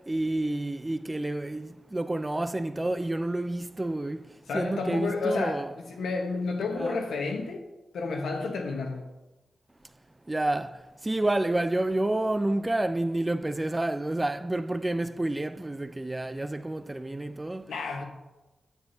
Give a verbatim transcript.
y, y que le, lo conocen y todo, y yo no lo he visto, güey. Siendo que he visto... O sea, me, no tengo como referente, pero me falta terminarlo. Ya, sí, igual, igual, yo, yo nunca ni, ni lo empecé, ¿sabes? O sea, pero porque me spoileé, pues, de que ya, ya sé cómo termina y todo. Nah.